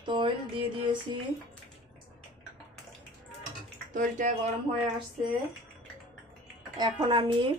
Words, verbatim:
তৈল দিয়ে দিয়েছি, তৈলটা গরম হয়ে আসছে। এখন আমি